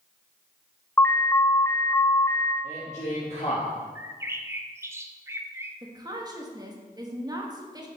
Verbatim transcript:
Aunt Jane caught. The consciousness is not sufficient